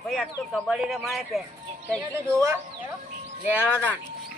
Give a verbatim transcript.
ભાઈ આજ તો કબડ્ડી રમાય પે કઈ જોવા લેવાદાન